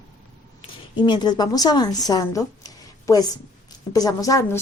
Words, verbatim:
Y mientras vamos avanzando, pues empezamos a darnos